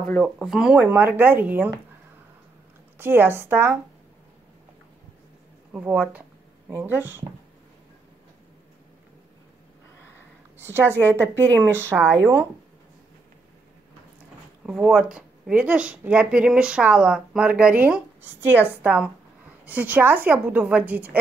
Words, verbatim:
В мой маргарин тесто. Вот, видишь? Сейчас я это перемешаю. Вот, видишь, я перемешала маргарин с тестом. Сейчас я буду вводить